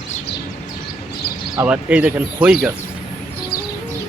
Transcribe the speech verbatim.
আবার এই দেখেন খই গাছ,